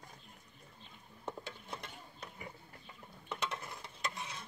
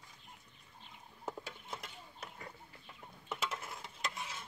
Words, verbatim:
(no speech)